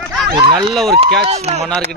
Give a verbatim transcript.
நல்ல ஒரு கேட்ச் மன்னார்கிட்ட